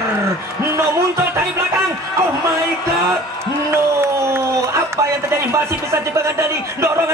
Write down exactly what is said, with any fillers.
No muncul dari belakang. Oh my god. No. Apa yang terjadi? Masih bisa diberikan dari dorongan.